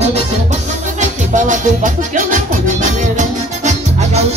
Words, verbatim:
Comecei a passar na mente, bala com pato que eu não vou de maneirão.